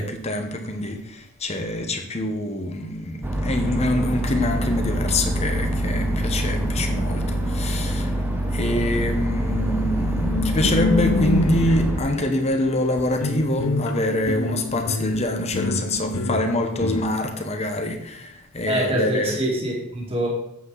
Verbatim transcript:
più tempo e quindi c'è, c'è più è un, è un, un, clima, un clima diverso che, che mi piace, mi piace molto. E ci piacerebbe quindi anche a livello lavorativo avere uno spazio del genere, cioè nel senso fare molto smart magari. E eh, vedere... sì, sì, appunto